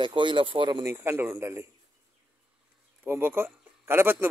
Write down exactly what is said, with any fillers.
කොයිලා forum එකෙන් කන්න උණ්ඩලේ. පොම්බක කඩපත්